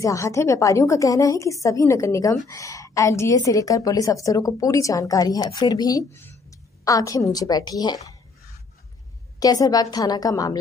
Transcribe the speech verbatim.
चाहत है। व्यापारियों का कहना है कि सभी नगर निगम एलडीए से लेकर पुलिस अफसरों को पूरी जानकारी है, फिर भी आंखें मूंजे बैठी हैं। कैसरबाग थाना का मामला